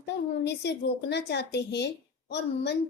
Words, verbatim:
होने से रोकना चाहते हैं और मन